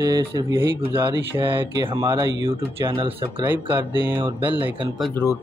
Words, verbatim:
सिर्फ यही गुजारिश है कि हमारा यूट्यूब चैनल सब्सक्राइब कर दें और बेल आइकन पर ज़रूर